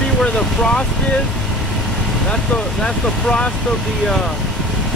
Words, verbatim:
See where the frost is? That's the that's the frost of the uh,